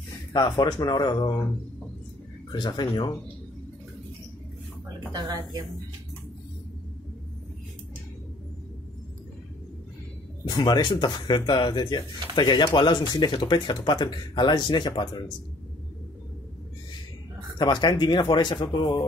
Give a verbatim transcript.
Θα φορέσουμε ένα ωραίο εδώ χρυσαφένιο. Βάλω και τα γάντια μου. Μου αρέσουν τα, τα, τέτοια, τα γυαλιά που αλλάζουν συνέχεια. Το πέτυχα, το pattern αλλάζει συνέχεια patterns. Θα μας κάνει τιμή να φορέσει αυτό το